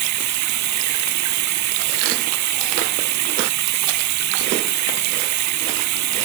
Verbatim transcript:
(no speech)